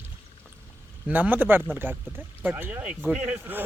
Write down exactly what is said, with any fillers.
నెమ్మది పెడుతున్నాడు కాకపోతే బట్ గుడ్.